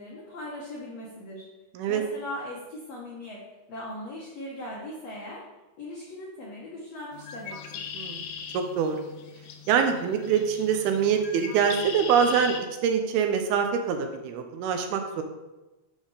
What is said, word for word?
paylaşabilmesidir. Evet. Mesela eski samimiyet ve anlayış geri geldiyse eğer, ilişkinin temeli güçlenmiş demektir. Çok doğru. Yani günlük iletişimde samimiyet geri gelse de bazen içten içe mesafe kalabiliyor. Bunu aşmak zor.